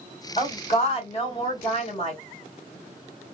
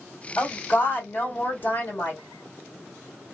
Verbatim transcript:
Oh God, no more dynamite.